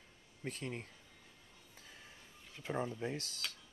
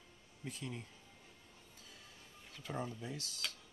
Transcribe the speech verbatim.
bikini. So put her on the base.